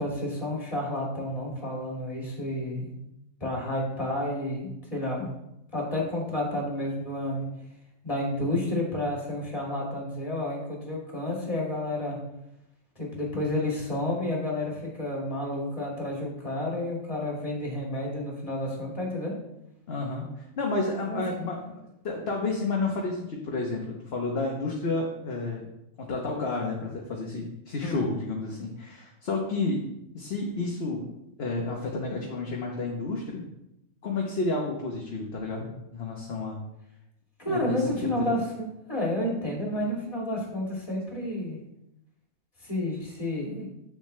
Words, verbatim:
Pode ser só um charlatão não falando isso e pra hypar e, sei lá, até contratado mesmo do, da indústria pra ser um charlatão dizer, ó, encontrei o câncer e a galera, tipo, depois ele some e a galera fica maluca atrás do cara e o cara vende remédio no final das contas, tá entendendo? Aham. Não, mas a- a- ma- ta- talvez sim, mas não faria sentido, por exemplo, tu falou da indústria é, contratar o cara, né, para fazer esse, esse show, Hum, digamos assim. Só que se isso é, afeta negativamente a imagem da indústria, como é que seria algo positivo, tá ligado? Em relação a é, Cara, mas nesse no sentido final de. das... É, eu entendo, mas no final das contas sempre se, se